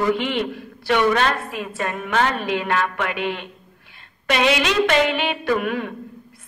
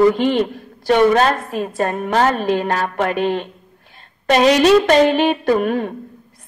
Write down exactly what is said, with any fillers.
ही चौरासी जन्म लेना पड़े। पहली पहली तुम